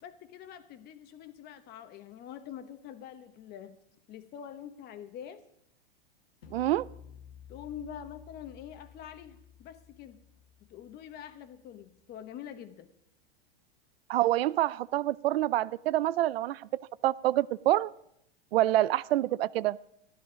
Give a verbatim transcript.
بس كده بقى بتبتدي تشوفي انت بقى تع... يعني وقت ما توصل بقى لل... للسوى اللي انت عايزاه امم تقومي بقى مثلا ايه قافله عليها بس كده وتدوقي بقى احلى فاصوليا. بتبقى جميله جدا. هو ينفع احطها في الفرن بعد كده مثلا لو انا حبيت احطها في طاجن في الفرن ولا الاحسن بتبقى كده؟